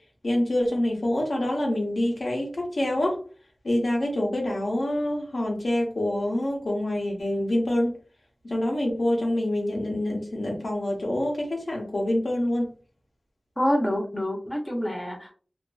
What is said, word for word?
đi ăn trưa ở trong thành phố, sau đó là mình đi cái cáp treo á, đi ra cái chỗ cái đảo Hòn Tre của của ngoài Vinpearl. Sau đó mình vô trong mình mình nhận nhận nhận, nhận phòng ở chỗ cái khách sạn của Vinpearl luôn. Ờ, được được, nói chung là